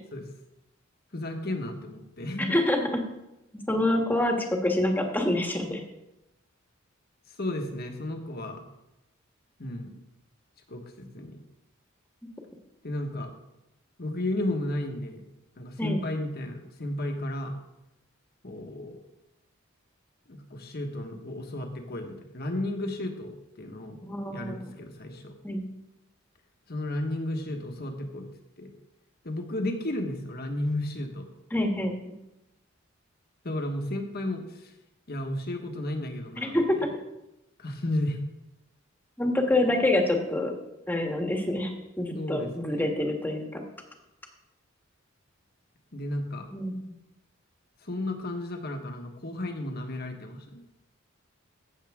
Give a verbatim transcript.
そうです。ふざけんなって思ってその子は遅刻しなかったんですよね。そうですね、その子は、うん、遅刻せずに。で、なんか、僕ユニフォームないんで、なんか先輩みたいな、はい、先輩から、こう、なんかこうシュートを教わってこいみたいな、ランニングシュートっていうのをやるんですけど、最初。はい、そのランニングシュートを教わってこいって言って、で僕できるんですよ、ランニングシュート。はいはい。だからもう先輩も、いや、教えることないんだけどな、って感じで。監督だけがちょっと、あれなんですね。ずっとずれてるというか。で、なんか、うん、そんな感じだからかな、後輩にも舐められてましたね。